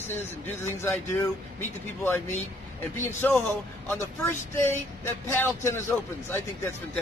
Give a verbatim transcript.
and do the things I do, meet the people I meet, and be in Soho on the first day that paddle tennis opens. I think that's fantastic.